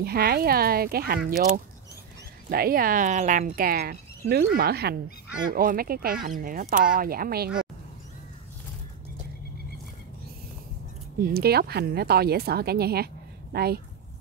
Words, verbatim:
Hái cái hành vô để làm cà nướng mỡ hành. Ôi ôi mấy cái cây hành này nó to dã man luôn. Ừ, cái gốc hành nó to dễ sợ cả nhà ha. Đây